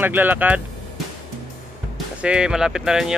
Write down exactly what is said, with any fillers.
naglalakad kasi malapit na rin